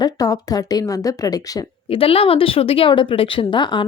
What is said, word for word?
The top thirteen வந்து prediction. இதெல்லாம் வந்து ஸ்ருதிகாவோட ப்ரெடிக்ஷன் தான்.